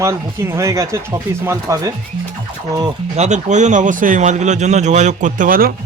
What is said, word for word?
মাল বুকিং হয়ে গেছে, ছ পিস মাল পাবে। তো যাদের প্রয়োজন অবশ্যই এই মালগুলোর জন্য যোগাযোগ করতে পারো।